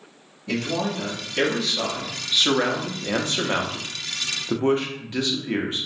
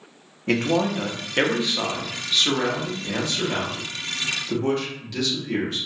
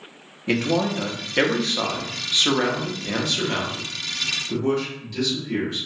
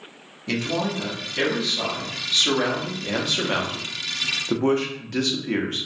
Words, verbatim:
In Florida, every side, surrounded and surmounted, the bush disappears